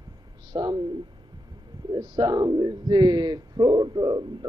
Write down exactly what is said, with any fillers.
some some is the fruit of